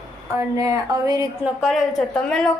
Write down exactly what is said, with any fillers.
અને આવી રીતનું કરેલ છે. તમે લોકો